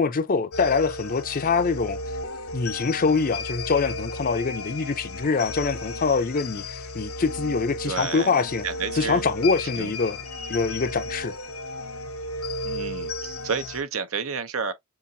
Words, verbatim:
之后带来了很多其他那种隐形收益啊，就是教练可能看到一个你的意志品质啊，教练可能看到一个你你对自己有一个极强规划性、极强掌握性的一个一个一个展示。嗯，所以其实减肥这件事儿，